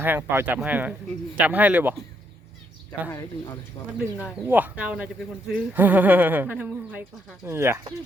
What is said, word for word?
ให้เปล่าจับให้นะจับให้เลยบอกจับให้ดึงเอาเลยมันดึงเลยว้าเราน่าจะเป็นคนซื้อมันทำมือไวกว่าอย่า